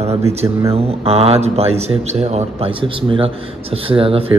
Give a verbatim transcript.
अभी जिम में हूँ। आज बाइसेप्स है और बाइसेप्स मेरा सबसे ज़्यादा फेवरेट